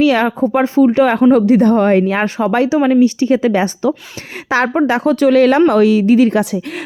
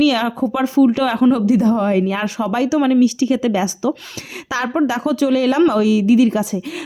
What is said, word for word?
খোপার ফুলটাও এখনও অবধি দেওয়া হয়নি, আর সবাই তো মানে মিষ্টি খেতে ব্যস্ত। তারপর দেখো চলে এলাম ওই দিদির কাছে।